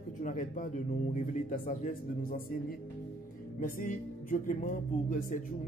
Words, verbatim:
Que tu n'arrêtes pas de nous révéler ta sagesse, de nous enseigner. Merci Dieu clément pour cette journée.